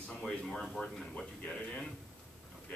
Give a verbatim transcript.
in some ways more important than what you get it in.